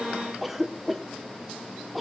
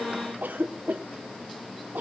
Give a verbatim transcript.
(no speech)